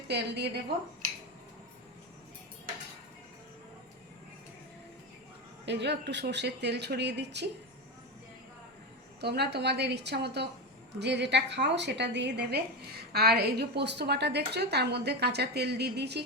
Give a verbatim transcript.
তেল দিয়ে দেব। এই যে একটু সর্ষের তেল ছড়িয়ে দিচ্ছি। তোমরা তোমাদের ইচ্ছা মতো যে যেটা খাও সেটা দিয়ে দেবে। আর এই যে পোস্ত বাটা দেখছো তার মধ্যে কাঁচা তেল দিয়ে দিয়েছি,